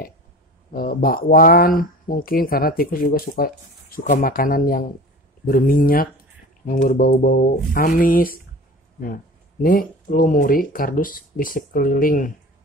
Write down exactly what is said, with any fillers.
bakwan mungkin, karena tikus juga suka suka makanan yang berminyak, yang berbau-bau amis. Nah, ini lumuri kardus di sekeliling